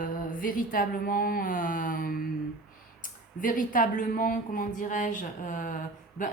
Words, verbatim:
euh, véritablement, euh, véritablement, comment dirais-je, euh, ben,